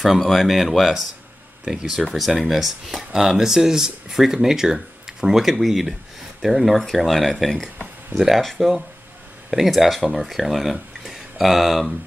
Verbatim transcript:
from my man Wes. Thank you, sir, for sending this. Um, this is Freak of Nature from Wicked Weed. They're in North Carolina, I think. Is it Asheville? I think it's Asheville, North Carolina. Um,